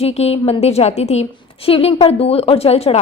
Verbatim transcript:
जी की मंदिर जाती थी, शिवलिंग पर दूध और जल चढ़ा